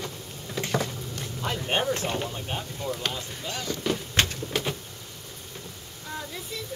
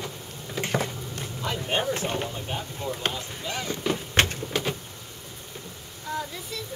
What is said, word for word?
I never saw one like that before last. That.